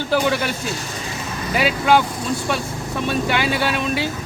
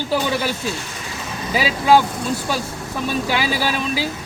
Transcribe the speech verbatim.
కూడా కలిసి director of municipal సంబంధించి ఆయన కానివ్వండి,